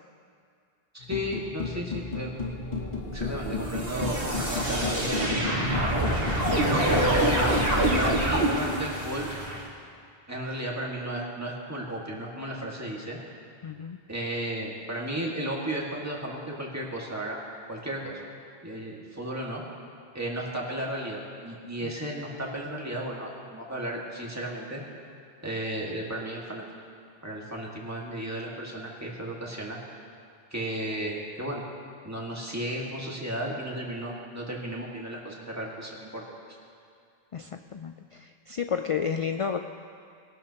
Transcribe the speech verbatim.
Sí, no, sí, sí, eh, exactamente, comprendo y por ejemplo, default, en realidad para mí no es, no es como el opio, no es como la frase dice. Ujú. Eh, para mí el, el opio es cuando dejamos que cualquier cosa, ¿verdad? Cualquier cosa, eh, fútbol o no, eh, nos tape la realidad. Y, y ese nos tape la realidad, bueno, tenemos que hablar sinceramente, eh, eh, para mí es el fanatismo. Para el fanatismo desmedido de las personas, que es lo que ocasiona que, que bueno, no nos ciegue como sociedad y no, termino, no terminemos viendo las cosas que realmente son importantes. Exactamente. Sí, porque es lindo